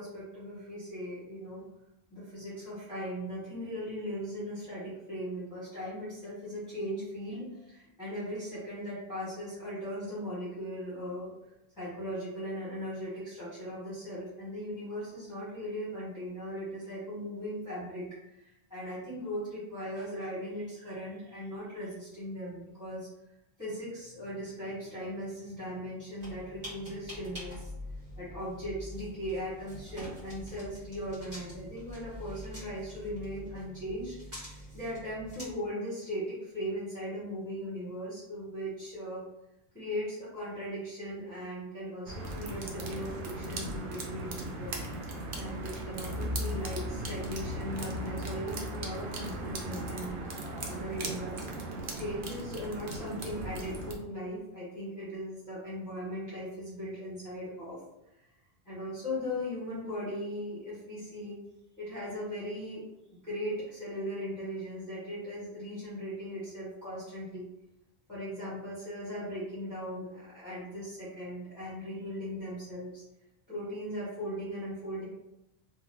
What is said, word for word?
perspective, if we say, you know, the physics of time, nothing really lives in a static frame because time itself is a change field, and every second that passes alters the molecular, uh, psychological, and energetic structure of the self. And the universe is not really a container, it is like a moving fabric. And I think growth requires riding its current and not resisting them because physics uh, describes time as this dimension that refuses stillness, that objects decay, atoms shift, and cells reorganize. I think when a person tries to remain unchanged, they attempt to hold this static frame inside a moving universe, which uh, creates a contradiction and can also create a severe friction in between people, and which can often feel like stagnation rather than always a lot of improvement in other areas. Change is uh, not something added to life. I think it is the environment life is built inside of. And also the human body, if we see, it has a very great cellular intelligence that it is regenerating itself constantly. For example, cells are breaking down at this second and rebuilding themselves. Proteins are folding and unfolding